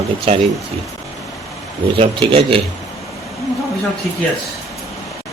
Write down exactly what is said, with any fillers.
চার ইঞ্চি, এসব ঠিক আছে? সব ঠিকই আছে।